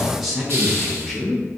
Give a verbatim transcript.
second intention